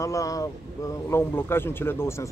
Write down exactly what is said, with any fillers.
la, la un blocaj în cele două sensuri.